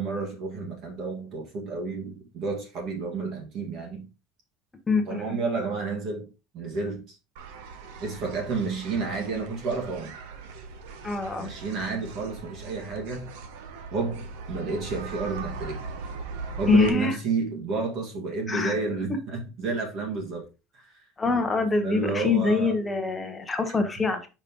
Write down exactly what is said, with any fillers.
مرة تروح المكان ده وكنت مبسوط قوي، دول صحابي اللي هم الانتيم يعني. مم. فالمهم يلا يا جماعة ننزل، نزلت لسه فجأة ماشيين عادي، أنا كنتش بعرف أعوم، اه ماشيين عادي خالص مفيش أي حاجة، هوب ما لقيتش في أرض تحت رجلي، هوب لقيت ياه. نفسي بغطس وبقب زي ال... زي الأفلام بالظبط. اه اه ده فاللي بيبقى فيه زي هو ال- الحفر فيه على